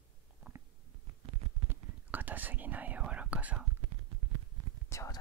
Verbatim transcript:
硬すぎない柔らかさ、ちょうど